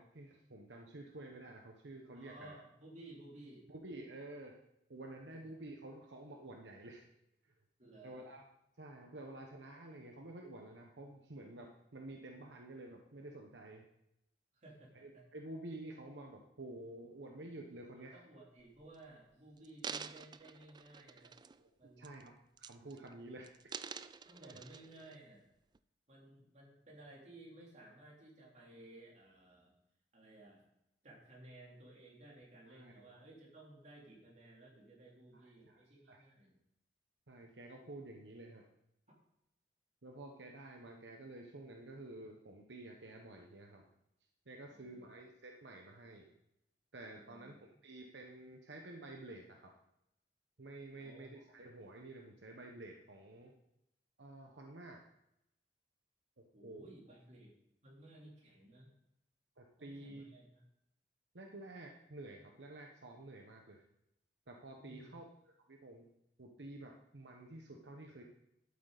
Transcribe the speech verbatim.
ที่ผมจำชื่อถ้วยไม่ได้แล้วเขาชื่อเขาอ๋อเรียกกันอะบูบี้บูบี้บูบี้เออวันนั้นได้บูบี้เขาเขาเอามาอวดใหญ่เลยเหรอแต่เวลาใช่แต่เวลาชนะอะไรเงี้ยเขาไม่ค่อยอวดแล้วนะเพราะเหมือนแบบมันมีเต็มบ้านก็เลยแบบไม่ได้สนใจไอ้ไอ้บูบี้นี่เขามาแบบโหอวดไม่หยุดเลยคนเนี้ยมันต้องอวดอีกเพราะว่าบูบี้นี่ไม่ได้ไม่ได้ง่ายๆนะมันใช่ครับคำพูดคำนี้เลยต้องบอกมันไม่ง่ายอ่ะมันมันเป็นอะไรที่ไม่สามารถที่จะไปเอ่ออะไรอ่ะจัดคะแนนตัวเองได้ในการใช่เล่นนะว่าเอ้ยจะต้องได้กี่คะแนนแล้วถึงจะได้บูใช่บี้ใช่ไม่ใช่ใช่ง่ายใช่แกก็พูดอย่างนี้เลยฮะ แล้วพอแกได้มาแกก็เลยช่วงนั้นก็คือผมตีกับแกบ่อยเงี้ยครับแกก็ๆอ๋อซื้อไม้เซตใหม่มาให้แต่ตอนนั้นผมตีเป็นใช้เป็นไบเบลดอะครับไม่ไม่อ๋อไม่ได้ใช้หัวไอ้นี่เลยผมใช้ไบเบลดของเอ่อฮอนม่าโอ้โหโอ้ยใบเบลดมันมากนี่แข็งนะแต่ตีต้องแข็งแรงนะแรกๆเหนื่อยครับแรกๆซ้อมเหนื่อยมากเลยแต่พอตีอืมเข้ามือครับพี่ผมผมตีแบบมันที่สุดเท่าที่เคย